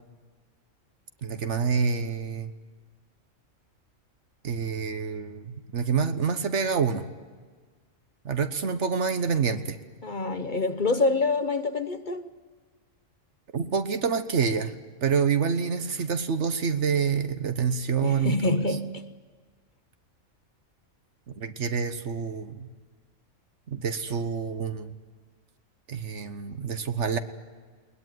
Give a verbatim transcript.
La que más, eh, eh, la que más, más se pega a uno. El resto son un poco más independientes. Ah, ya. Incluso el Leo es más independiente. Un poquito más que ella, pero igual y necesita su dosis de, de atención y todo eso. Requiere de su, de su, em, de sus halagos.